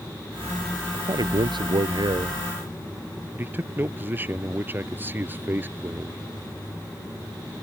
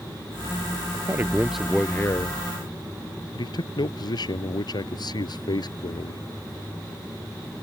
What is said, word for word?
I caught a glimpse of white hair, but he took no position in which I could see his face clearly.